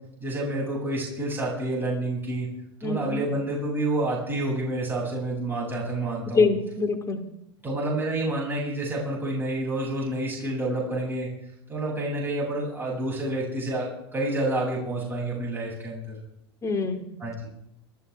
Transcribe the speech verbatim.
जैसे मेरे को कोई स्किल्स आती है लर्निंग की, तो ना अगले बंदे को भी वो आती होगी मेरे हिसाब से, मैं मा जहाँ तक मानता जी, हूँ। बिल्कुल। तो मतलब मेरा ये मानना है कि जैसे अपन कोई नई रोज़-रोज़ नई स्किल डेवलप करेंगे, तो मतलब कहीं न कहीं अपन अ, दूसरे व्यक्ति से अ, कहीं ज़्यादा आगे पहुँच पाएँगे अपनी लाइफ़ के अंदर। हुँ। हाँ जी।